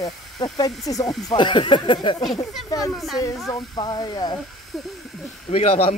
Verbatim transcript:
The fence is on fire. The fence is on fire. We got one.